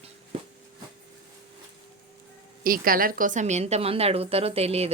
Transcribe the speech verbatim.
ఈ కలర్ కోసం ఎంతమంది అడుగుతారో తెలియదు.